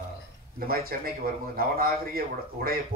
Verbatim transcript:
இந்த மாதிரி சென்னைக்கு வரும்போது நவநாகரிக உடைய